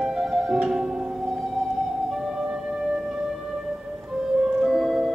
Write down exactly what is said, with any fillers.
(no speech)